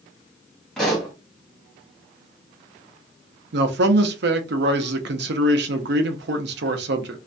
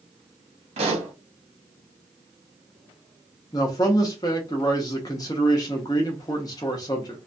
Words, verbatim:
Now from this fact arises a consideration of great importance to our subject.